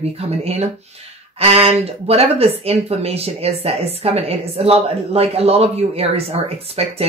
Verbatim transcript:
be coming in. And whatever this information is that is coming in, is a lot, like a lot of you Aries are expecting